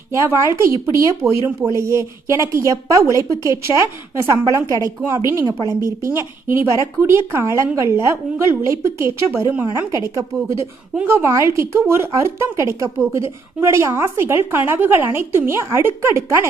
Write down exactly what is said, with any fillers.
என் வாழ்க்கை இப்படியே போயிடும் போலையே, எனக்கு எப்போ உழைப்புக்கேற்ற சம்பளம் கிடைக்கும் அப்படின்னு நீங்கள் புலம்பியிருப்பீங்க. இனி வரக்கூடிய காலங்களில் உங்கள் உழைப்புக்கேற்ற வருமானம் கிடைக்க போகுது. உங்கள் வாழ்க்கைக்கு ஒரு அர்த்தம் கிடைக்க போகுது. உங்களுடைய ஆசைகள் கனவுகள் அனைத்துமே அடுக்கடுக்காக